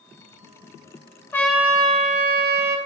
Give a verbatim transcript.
(no speech)